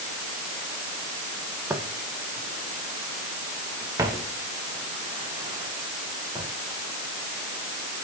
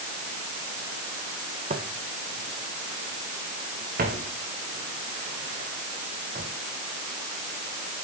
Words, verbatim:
(no speech)